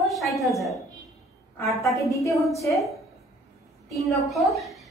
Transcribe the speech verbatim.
ষাট হাজার আর তাকে দিতে হচ্ছে তিন লক্ষ